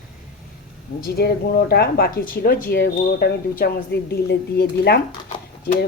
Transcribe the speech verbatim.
জিরের গুঁড়োটা বাকি ছিল, জিরের গুঁড়োটা আমি দু চামচ দিয়ে দিলে দিয়ে দিলাম। জিরের